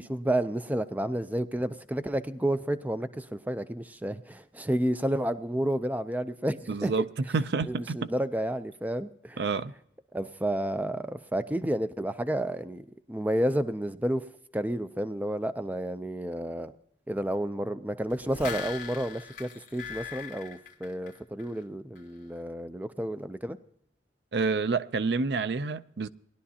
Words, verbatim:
يشوف بقى الناس اللي هتبقى عامله ازاي وكده، بس كده كده اكيد جوه الفايت هو مركز في الفايت، اكيد مش مش هيجي يسلم على الجمهور وهو بيلعب يعني، فاهم؟ بالظبط. مش للدرجه يعني، فاهم؟ اه. ف... فاكيد يعني تبقى حاجه يعني مميزه بالنسبه له في كاريره، فاهم؟ اللي هو لا انا يعني آه، ايه ده، الاول مره ما كلمكش مثلا على اول مره هو ماشي فيها في ستيج مثلا، او في في طريقه لل... لل... للاوكتاجون قبل كده؟ آه، لا كلمني عليها.